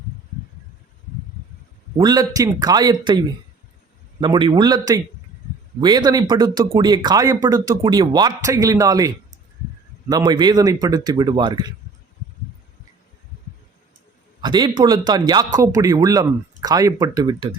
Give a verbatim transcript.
உள்ளத்தின் காயத்தை, நம்முடைய உள்ளத்தை வேதனைப்படுத்தக்கூடிய காயப்படுத்தக்கூடிய வார்த்தைகளினாலே நம்மை வேதனைப்படுத்தி விடுவார்கள். அதே போலத்தான் யாக்கோப்புடைய உள்ளம் காயப்பட்டு விட்டது.